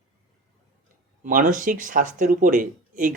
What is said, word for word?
মানসিক স্বাস্থ্যের উপরে এই